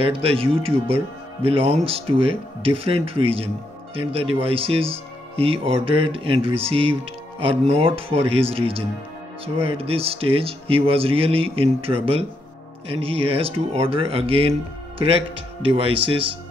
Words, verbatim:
that the YouTuber belongs to a different region and the devices he ordered and received are not for his region. So at this stage he was really in trouble and he has to order again correct devices